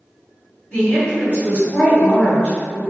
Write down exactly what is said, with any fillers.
The entrance was quite large.